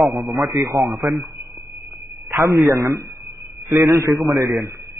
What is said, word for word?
ห้องมันบอกมาตีห้องเพิ่นทำอยู่อย่างนั้นเรียนหนังสือก็ไม่ได้เรียน